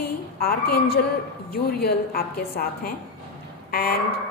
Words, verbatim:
archangel यूरियल आपके साथ हैं एंड